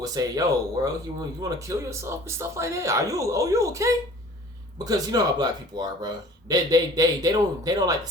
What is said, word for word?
would say, yo, world, you, you want to kill yourself and stuff like that? Are you, oh, you okay? Because you know how black people are, bro. They, they, they, they don't, they don't like to